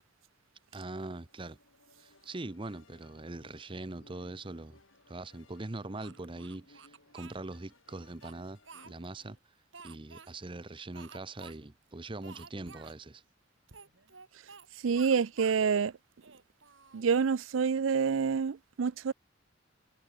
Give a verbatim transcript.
Ah, claro. Sí, bueno, pero el relleno, todo eso lo, lo hacen, porque es normal por ahí comprar los discos de empanada, la masa, y hacer el relleno en casa, y porque lleva mucho tiempo a veces. Sí, es que yo no soy de mucho